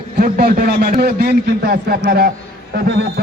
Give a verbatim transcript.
football tournament দিন কিন্তু আজকে আপনারা উপভোগ